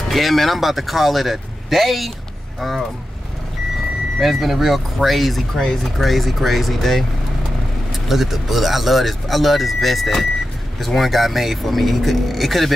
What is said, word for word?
Yeah, man, I'm about to call it a day. Um, man, it's been a real crazy, crazy, crazy, crazy day. Look at the bullet. I love this. I love this vest that this one guy made for me. He could. It could have been.